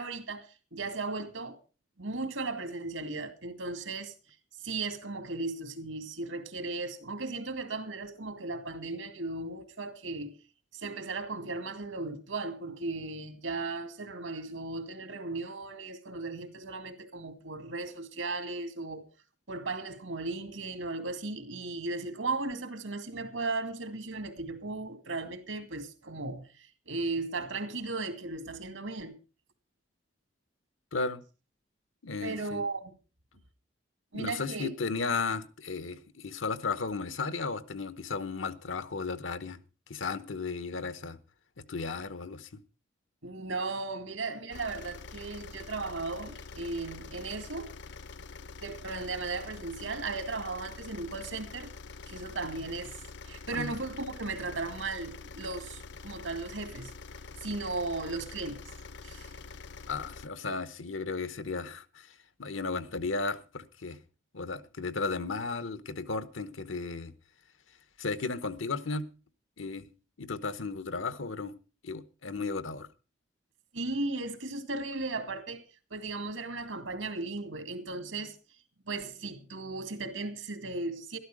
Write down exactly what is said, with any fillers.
ahorita ya se ha vuelto mucho a la presencialidad. Entonces, sí es como que listo, sí, sí requiere eso. Aunque siento que de todas maneras como que la pandemia ayudó mucho a que se empezara a confiar más en lo virtual, porque ya se normalizó tener reuniones, conocer gente solamente como por redes sociales o por páginas como LinkedIn o algo así, y decir como, ah, bueno, esta persona sí me puede dar un servicio en el que yo puedo realmente, pues, como eh, estar tranquilo de que lo está haciendo bien. Claro, eh, Pero sí. No mira sé si que tenías, eh, y solo has trabajado como en esa área o has tenido quizá un mal trabajo de otra área, quizá antes de llegar a esa, estudiar o algo así. no, mira, mira la verdad que yo he trabajado en, en eso de, pero de manera presencial. Había trabajado antes en un call center, que eso también es, pero no fue como que me trataran mal los, como tal, los jefes, sino los clientes. Ah, o sea, sí, yo creo que sería, no, yo no aguantaría porque puta, que te traten mal, que te corten, que te se desquitan contigo al final y, y tú estás haciendo tu trabajo, pero igual, es muy agotador. Sí, es que eso es terrible y aparte, pues digamos, era una campaña bilingüe, entonces, pues si tú, si te, tien- si te, si